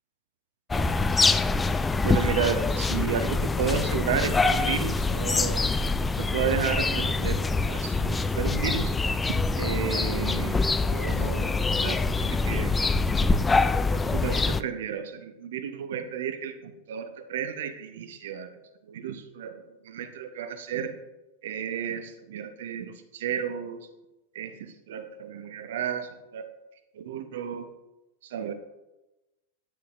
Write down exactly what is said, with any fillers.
Un virus lo puedes pedir que el computador te prenda y te inicie, ¿vale? O sea, los virus realmente lo que van a hacer es cambiarte los ficheros, este, saturarte la memoria RAM, saturar el disco duro, ¿sabes?